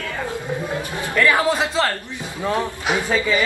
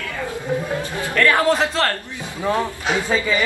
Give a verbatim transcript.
¿Eres homosexual? No, dice que